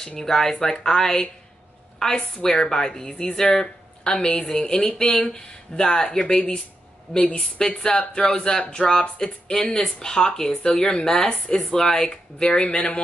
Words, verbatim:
you guys. Like I I swear by these. These are amazing. Anything that your baby maybe spits up, throws up, drops, it's in this pocket, so your mess is like very minimal.